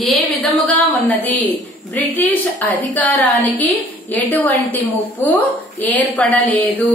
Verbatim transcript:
ఏ విధముగా ఉన్నది? బ్రిటిష్ అధికారానికి ఎటువంటి ముప్పు ఏర్పడలేదు.